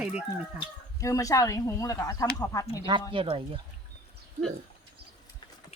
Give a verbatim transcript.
ให้เด็กนี่ค่ะเออมาเช้าเลยหุงแล้วก็ทำข้าวผัดให้เด็กน้อยพัดเยอะเลยเยอะ